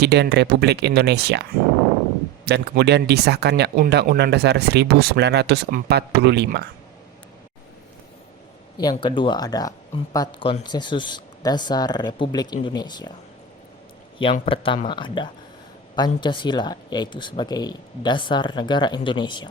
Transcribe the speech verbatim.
Presiden Republik Indonesia. Dan kemudian disahkannya Undang-Undang Dasar seribu sembilan ratus empat puluh lima. Yang kedua ada empat konsensus dasar Republik Indonesia. Yang pertama ada Pancasila, yaitu sebagai dasar negara Indonesia.